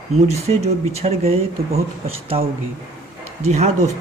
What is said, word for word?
मुझसे जो बिछड़ गए तो बहुत पछताओगी। जी हाँ दोस्तों,